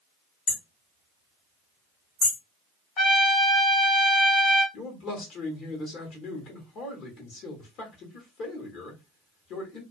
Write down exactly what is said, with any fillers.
Your blustering here this afternoon can hardly conceal the fact of your failure. Your